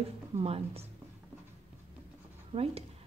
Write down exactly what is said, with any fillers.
months, right?